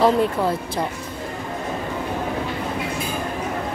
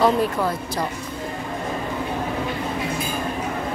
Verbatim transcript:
Oh mie kocok.